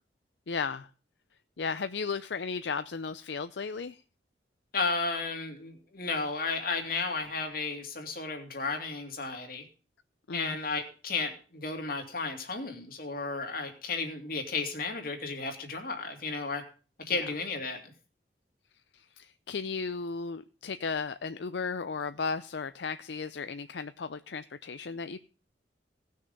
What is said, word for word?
Yeah. Yeah, have you looked for any jobs in those fields lately? Um, no, I I now I have a some sort of driving anxiety, Mm. and I can't go to my clients' homes, or I can't even be a case manager because you have to drive, you know, I I can't Yeah. do any of that. Can you take a an Uber or a bus or a taxi? Is there any kind of public transportation that you